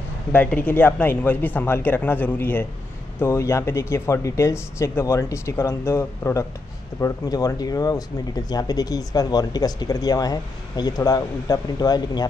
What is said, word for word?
Battery के लिए अपना इन्वॉइस भी संभाल के रखना ज़रूरी है। तो यहाँ पे देखिए for details check the warranty sticker on the product. तो प्रोडक्ट में जो वारंटी हुआ उसमें डिटेल्स यहाँ पे देखिए इसका वारंटी का स्टिकर दिया हुआ है। ये थोड़ा उल्टा प्रिंट हुआ है लेकिन यहाँ